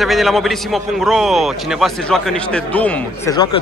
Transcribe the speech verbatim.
Să vedem la mobilisimo punct ro, cineva se joacă niște Doom, se joacă